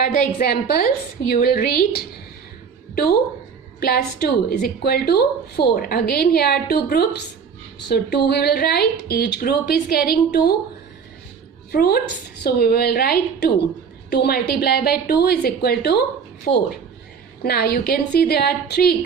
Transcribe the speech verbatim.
are the examples. You will read two plus two is equal to four. Again here are two groups. So two we will write. Each group is carrying two fruits. So we will write two. two multiplied by two is equal to four. Now you can see there are three